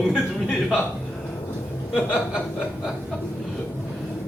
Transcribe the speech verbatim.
동네 두 명이야.